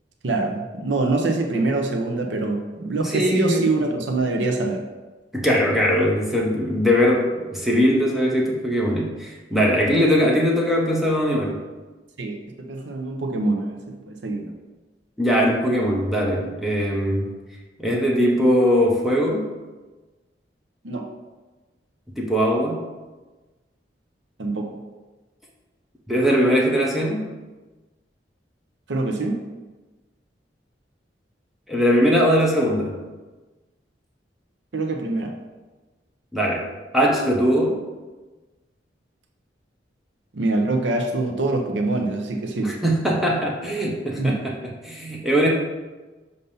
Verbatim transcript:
Claro. No, no sé si primera o segunda, pero lo que sí o sí Sí, una persona debería saber. claro, claro. O sea, deber civil de saber si estos Pokémon. Dale, ¿a quién le toca? A ti te toca empezar a un animal. Sí, estoy pensando en un Pokémon, a ver si puedes adivinar. Ya, el Pokémon, dale. Eh, ¿es de tipo fuego? No, ¿Tipo agua? tampoco. ¿Es de la primera generación? Creo que sí. ¿Es de la primera o de la segunda? Creo que primera. Dale. H de tubo. Mira, creo que Ash tuvo todos los Pokémon, así que sí. Es un,